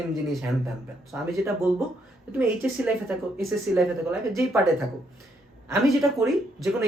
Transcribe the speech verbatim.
জিনিস হ্যান ত্যান প্যান। সো আমি যেটা বলবো তুমি এইচএসসি লাইফে থাকো, এসএসসি লাইফে থাকো, লাইফে যেই পার্টে থাকো, আমি যেটা করি যে কোনো